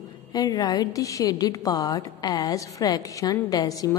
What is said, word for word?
and write the shaded part as fraction, decimal